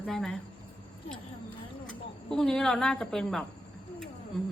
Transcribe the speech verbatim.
ได้ไหมพรุ่งนี้เราน่าจะเป็นแบบ